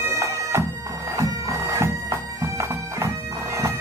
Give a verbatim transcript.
(no speech)